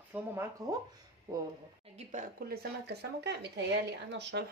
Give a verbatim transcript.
افهموا معاكم اهو. واجيب بقى كل سمكه سمكه. متهيالي انا شرح